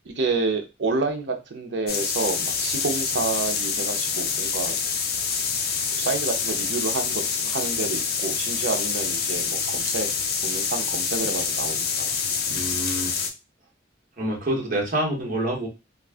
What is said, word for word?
이게 온라인 같은 데에서 막 시공사니 해가지고 뭔가 사이트 같은 거 리뷰를 하는 것 하는 데도 있고, 심지어 아니면 이제 뭐 검색 동영상 검색을 해봐도 나오니까. 음. 그러면 그것도 내가 찾아보는 걸로 하고.